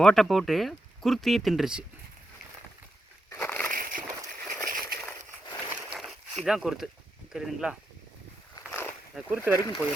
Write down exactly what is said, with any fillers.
ஓட்டை போட்டு குருத்தியை தின்றுச்சு. இதுதான் குருத்து, தெரியுதுங்களா? அந்த குருத்து வரைக்கும் போயிடும்.